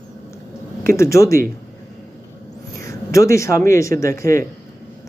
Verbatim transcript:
কিন্তু যদি যদি স্বামী এসে দেখে